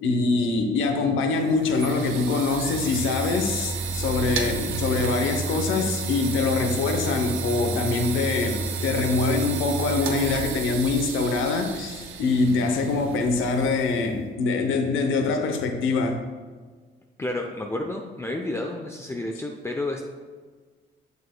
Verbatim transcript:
y, y acompaña mucho, ¿no? Lo que tú conoces y sabes sobre, sobre varias cosas y te lo refuerzan o también te, te remueven un poco alguna idea que tenías muy instaurada y te hace como pensar de, de, de, desde otra perspectiva. Claro, me acuerdo, me había olvidado de esa serie de hecho, pero es